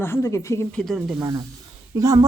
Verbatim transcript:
한두 개 피긴 피드는데만은 이거 한번